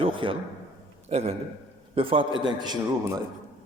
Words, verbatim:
Okuyalım. Efendim, vefat eden kişinin ruhuna